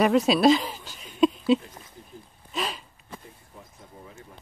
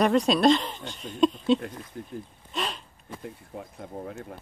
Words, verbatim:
Everything. He thinks he's quite clever already, bless him.